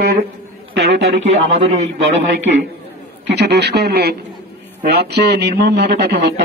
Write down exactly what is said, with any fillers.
তেরো তারিখে আমাদের এই বড় ভাইকে কিছু দুষ্কর লোক রাত্রে নির্মমভাবে তাকে হত্যা